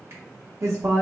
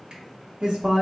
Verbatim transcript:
His father